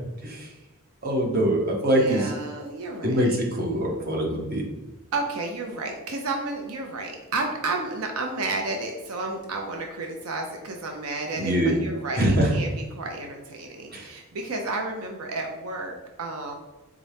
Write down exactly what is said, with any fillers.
Oh, no, I feel like it's Yeah, you're it makes right. it cool or fun a little bit. Okay, you're right, 'cause I'm in you're right. I'm I'm n I'm mad at it, so I'm I wanna criticize it 'cause I'm mad at it, but Yeah. you're right, it can be quite entertaining. Because I remember at work, um